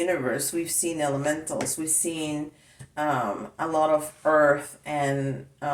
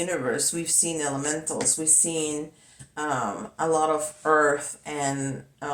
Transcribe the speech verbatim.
universe, we've seen elementals, we've seen um, a lot of earth and